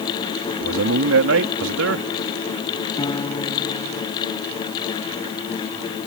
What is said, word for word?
Was a moon that night? Was it there?